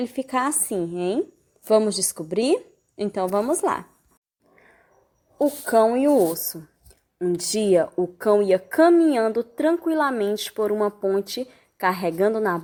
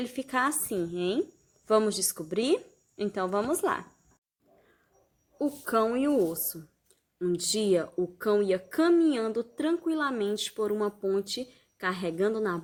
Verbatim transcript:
ele ficar assim, hein? Vamos descobrir? Então, vamos lá. O cão e o osso. Um dia, o cão ia caminhando tranquilamente por uma ponte, carregando na